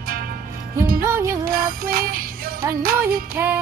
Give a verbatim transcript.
You know you love me, I know you care.